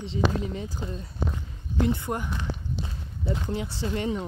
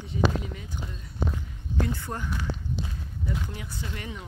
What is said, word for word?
J'ai dû les mettre euh, une fois la première semaine en